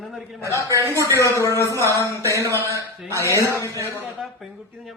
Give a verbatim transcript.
പെൺകുട്ടികൾക്ക്